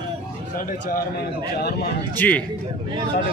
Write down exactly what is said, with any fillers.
साढ़े चार मान चार मान जी साढ़े